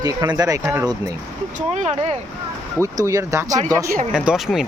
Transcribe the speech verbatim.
এখানে দাঁড়া, এখানে রোদ নেই, চল না রে। ওই তো ওই আর যাচ্ছি দশ দশ মিনিট